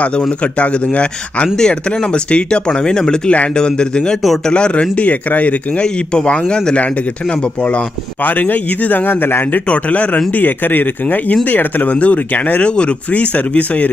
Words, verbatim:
அது ஒன்று கட் ஆகுதுங்க. அந்த இடத்துல நம்ம ஸ்ட்ரெயிட்டாக போனவே நம்மளுக்கு லேண்டு வந்துடுதுங்க. டோட்டலாக ரெண்டு ஏக்கரா இருக்குங்க. இப்போ வாங்க அந்த லேண்டு கிட்ட நம்ம போகலாம். பாருங்க, இது தாங்க அந்த லேண்டு. டோட்டலாக ரெண்டு ஏக்கர் இருக்குங்க. இந்த இடத்துல வந்து ஒரு கிணறு, ஒரு ஃப்ரீ சர்வீஸும் இருக்கு.